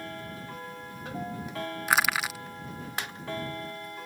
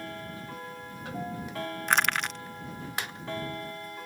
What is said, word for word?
(no speech)